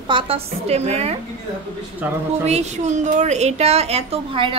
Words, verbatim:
পাতা স্টেমের, খুবই সুন্দর। এটা এত ভাইরাল।